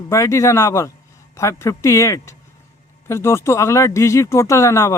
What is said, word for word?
Battery run our five fifty eight. फिर दोस्तों अगला D G total run our